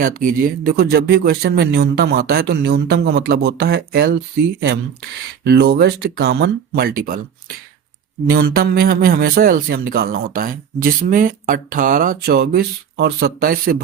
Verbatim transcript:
याद कीजिए, देखो जब भी क्वेश्चन में न्यूनतम आता है तो न्यूनतम का मतलब होता है L C M, lowest common multiple. न्यूनतम में हमें हमेशा एलसीएम निकालना होता है, जिसमें अठारह, चौबीस और सत्ताईस से